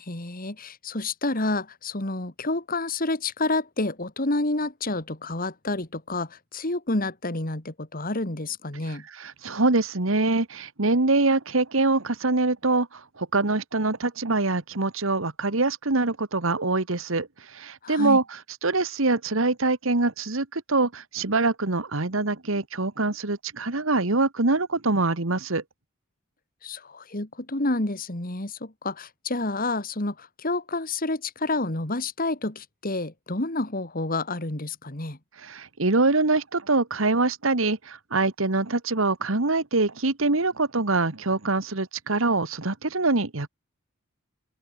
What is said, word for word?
へえ、そしたら、その共感する力って大人になっちゃうと変わったりとか、強くなったりなんてことあるんですかね？そうですね。年齢や経験を重ねると、他の人の立場や気持ちを分かりやすくなることが多いです。ではい。も、ストレスや辛い体験が続くと、しばらくの間だけ共感する力が弱くなることもあります。そういうことなんですね。そっか。じゃあ、その共感する力を伸ばしたいときって、どんな方法があるんですかね？いろいろな人と会話したり、相手の立場を考えて聞いてみることが共感する力を育てるのに役